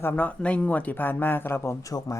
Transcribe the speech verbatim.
ครับเนาะในงวดที่ผ่านมาครับผมโชคหมา